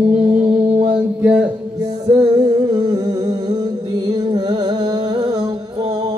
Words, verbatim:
وكأسا